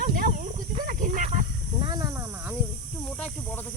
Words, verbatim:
না না না না আমি একটু মোটা একটু বড় দেখে